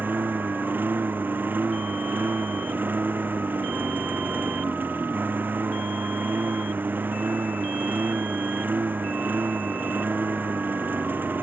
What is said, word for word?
(no speech)